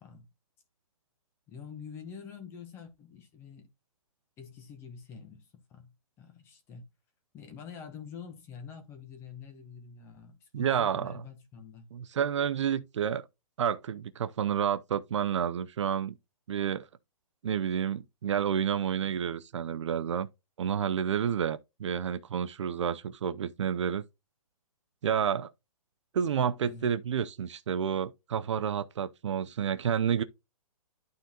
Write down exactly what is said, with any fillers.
falan. Diyorum güveniyorum diyor, sen işte beni eskisi gibi sevmiyorsun falan. Ya işte ne, bana yardımcı olur musun ya, ne yapabilirim, ne edebilirim ya? Psikolojim Ya berbat şu anda. sen öncelikle artık bir kafanı rahatlatman lazım. Şu an bir ne bileyim gel oyuna oyuna gireriz seninle birazdan. Onu hallederiz de ve hani konuşuruz daha çok sohbetini ederiz. Ya kız muhabbetleri biliyorsun işte bu kafa rahatlatma olsun ya kendini gö-